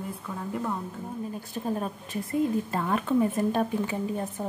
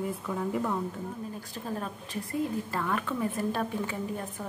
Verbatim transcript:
వేసుకోవడానికి బాగుంటుంది. Next colour వచ్చేసి ఇది డార్క్ మెజెంటా పింక్ అండి. అసలు